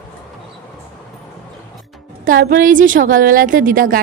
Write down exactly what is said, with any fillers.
তারপরে এই যে সকালবেলাতে দিদা